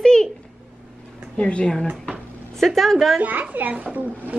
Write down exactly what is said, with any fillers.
seat. Here's Deanna. Sit down, Gun.